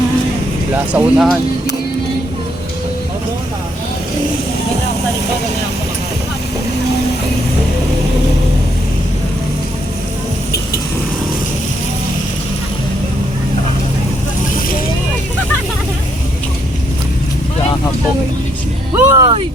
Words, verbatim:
Wala sa unahan. Hoy!